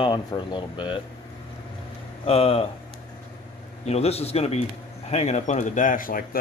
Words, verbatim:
on for a little bit. Uh, you know, this is going to be hanging up under the dash like that.